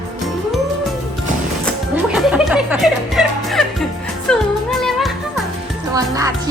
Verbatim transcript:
สูงอะไรวะระวังหน้า